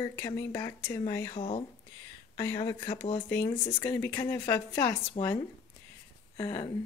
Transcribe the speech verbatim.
Coming back to my haul, I have a couple of things. It's going to be kind of a fast one. Um,